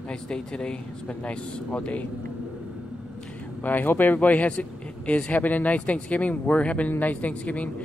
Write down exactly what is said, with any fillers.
Nice day today. It's been nice all day. Well, I hope everybody has is having a nice Thanksgiving. We're having a nice Thanksgiving.